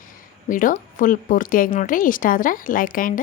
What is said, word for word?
Video full ಪೂರ್ತಿಯಾಗಿ ನೋಡಿರಿ. ಇಷ್ಟ ಆದರೆ ಲೈಕ್ ಆ್ಯಂಡ್